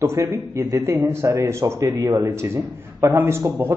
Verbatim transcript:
तो फिर भी ये देते हैं सारे सॉफ्टवेयर ये वाली चीज़ें, पर हम इसको बहुत